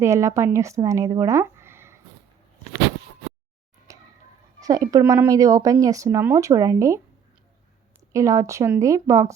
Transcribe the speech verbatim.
ఇది ఎలా పనిచేస్తుంది అనేది కూడా. సో ఇప్పుడు మనం ఇది ఓపెన్ చేస్తున్నాము, చూడండి ఇలా వచ్చింది బాక్స్.